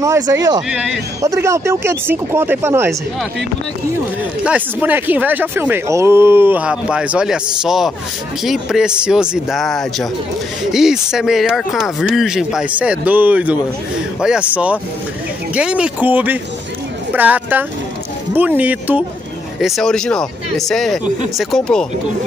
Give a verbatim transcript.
Nós aí, ó. Aí. Rodrigão, tem o que de cinco conto aí pra nós? Ah, tem bonequinho, velho. Não, esses bonequinhos velho já filmei. Ô, oh, rapaz, olha só. Que preciosidade, ó. Isso é melhor com a Virgem, pai. Isso é doido, mano. Olha só. GameCube, prata, bonito. Esse é o original. Esse é. Você comprou.